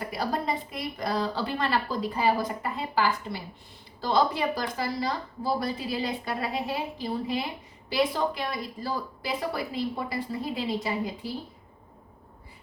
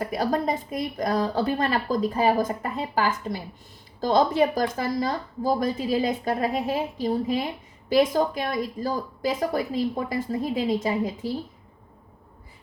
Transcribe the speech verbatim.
सकते, अबंडेंस की अभिमान आपको दिखाया हो सकता है पास्ट में। तो अब ये पर्सन वो गलती रियलाइज़ कर रहे हैं कि उन्हें पैसों के इतनो पैसों को इतनी इम्पोर्टेंस नहीं देनी चाहिए थी,